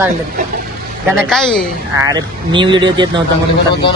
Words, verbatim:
लागले त्याला काय अरे मी व्हिडिओ देत नव्हता म्हणून